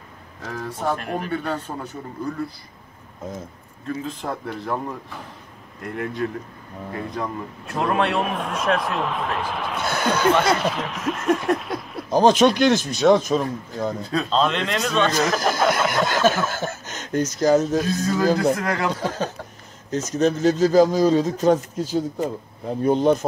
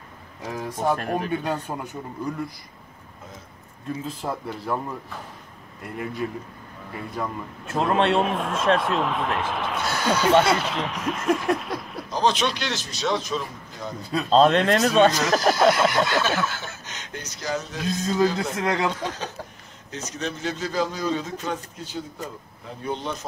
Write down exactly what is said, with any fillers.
Ee, saat on birden sonra Çorum ölür. Evet. Gündüz saatleri canlı, eğlenceli, ha. heyecanlı. Çorum'a yolunuz düşerse yolunuzu değiştirir. Ama çok gelişmiş ya Çorum yani. A V M'miz var. Eski halde. yüz yıl öncesine kadar. Eskiden bile bile bir almaya uğruyorduk, transit geçiyorduk tabi. Yani yollar